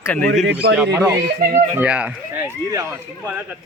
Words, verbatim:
Yeah.